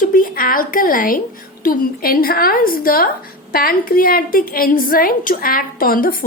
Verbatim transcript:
to be alkaline to enhance the pancreatic enzyme to act on the food.